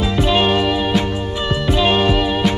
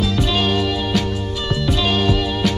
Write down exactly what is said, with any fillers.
(no speech)